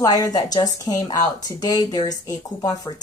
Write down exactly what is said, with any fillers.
flyer that just came out today. There's a coupon for